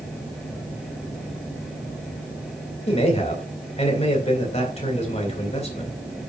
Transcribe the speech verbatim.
He may have, and it may have been that that turned his mind to investment.